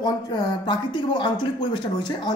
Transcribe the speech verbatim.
প্রাকৃতিক এবং আঞ্চলিক পরিবেশটা রয়েছে।